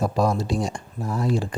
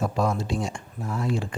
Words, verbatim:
தப்பாக வந்துட்டீங்க. நான் இருக்கேன்.